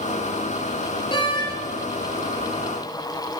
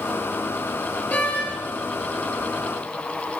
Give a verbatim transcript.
(no speech)